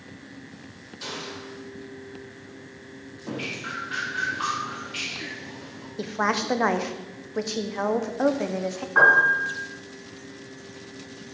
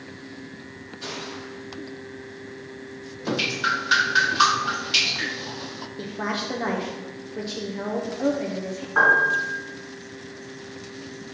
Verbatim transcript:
He flashed the knife, which he held open in his hand.